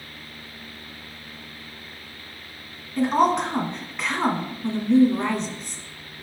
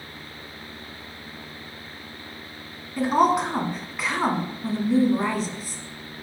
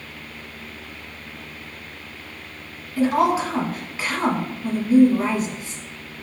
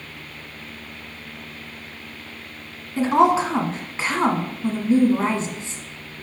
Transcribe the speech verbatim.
And all come, come when the moon rises.